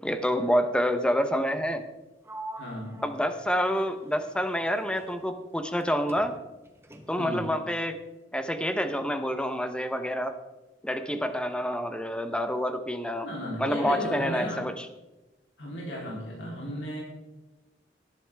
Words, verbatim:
ये तो बहुत ज्यादा समय है। अब दस साल दस साल में यार मैं तुमको पूछना चाहूंगा, तुम मतलब हम्म। वहां पे ऐसे किए थे जो मैं बोल रहा हूँ, मजे वगैरह, लड़की पटाना और दारू वारू पीना, हाँ, मतलब किए थे मौज लेने हमने ना, ना। ऐसा कुछ? हमने क्या काम किया था, हमने